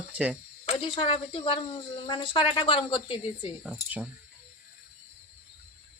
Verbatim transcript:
হচ্ছে ওইটি সরা পিঠে গরম মানে সরাটা গরম করতে দিয়েছি। আচ্ছা